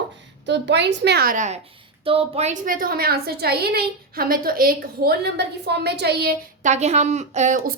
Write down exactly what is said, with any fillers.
तो पॉइंट्स में आ रहा है, तो पॉइंट्स में तो हमें आंसर चाहिए नहीं, हमें तो एक होल नंबर की फॉर्म में चाहिए ताकि हम उस